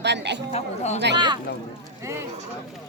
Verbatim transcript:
Ban đấy, không có dậy nữa.